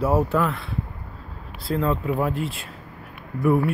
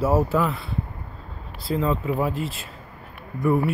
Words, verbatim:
Do auta syna odprowadzić. Był